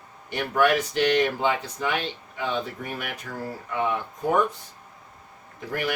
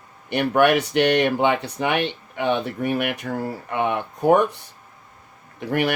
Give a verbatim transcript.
In Brightest Day and Blackest Night, uh, the Green Lantern uh, Corps. The Green Lantern